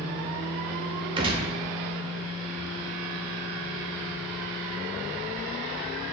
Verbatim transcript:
(no speech)